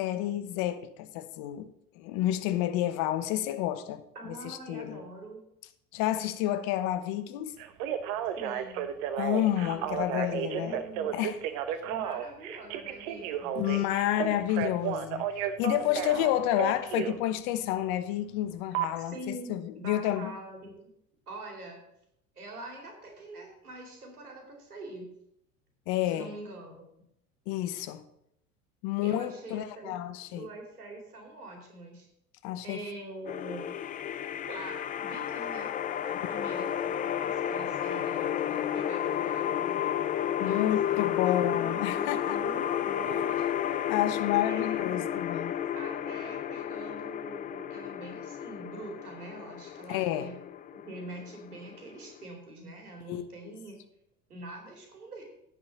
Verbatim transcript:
séries épicas, assim, no estilo medieval. Não sei se você gosta desse estilo. Já assistiu aquela Vikings? We apologize for the delay. Hum, aquela dali, né? Maravilhoso. E depois teve outra lá, que foi tipo uma extensão, né? Vikings, Valhalla. Não sei se tu Sim, viu também. verdade. Olha, ela ainda tem, né, mais temporada pra sair, se não me É, engano. isso. Eu Muito achei essas legal, achei. duas séries são ótimas. Achei. É, a Vikings, né? A primeira, a série do primeiro ano. Eu Muito assisti bom. todas. Acho maravilhoso também. Até pegando ela é bem assim, bruta, né? Eu acho que ela É, remete bem àqueles tempos, né? Ela não tem isso. nada a esconder.